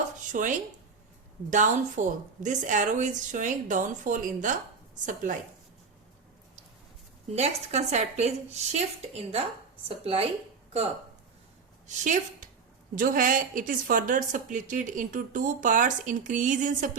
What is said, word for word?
showing downfall. This arrow is showing downfall in the supply. Next concept is shift in the supply curve. Shift जो है it is further splitted into two parts, increase in supply